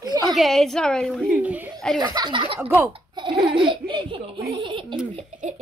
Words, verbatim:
Okay, it's not ready. Anyway, go. Go.